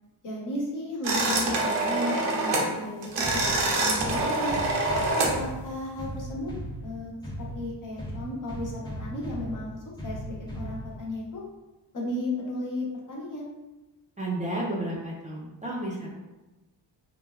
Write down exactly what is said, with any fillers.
อย่างนี้sih hubungan keluarga yang begitu dekat dengan hewan, apakah hal tersebut, eee, seperti kayak contoh wisata tani yang memang sukses bikin orang kotanya itu lebih peduli pertanian? Ada beberapa contoh wisata